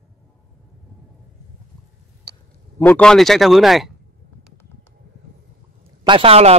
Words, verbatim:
Một con thì chạy theo hướng này. Tại sao là